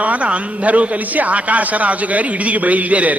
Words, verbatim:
తర్వాత అందరూ కలిసి ఆకాశరాజు గారి విడిదికి బయలుదేరారు.